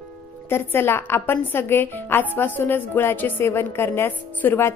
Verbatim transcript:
तर चला आपण सगळे आजपासूनच गुळाचे सेवन करण्यास सुरुवात